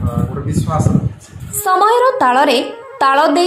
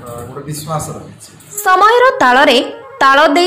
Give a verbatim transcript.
ଗୋଟେ ବିଶ୍ୱାସ ରହିଛି। ସମୟର ତାଳରେ ତାଳ ଦେଇ